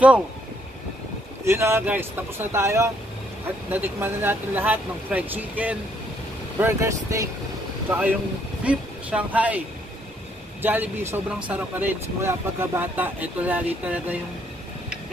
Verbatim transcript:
So, yun na guys, tapos na tayo at natikman na natin lahat ng fried chicken, burger steak, saka yung beef Shanghai. Jollibee, sobrang sarap pa rin. Simula pagkabata, ito lagi talaga yung